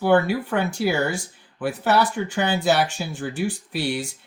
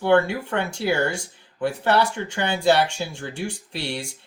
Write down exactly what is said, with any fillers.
Explore new frontiers with faster transactions, reduced fees,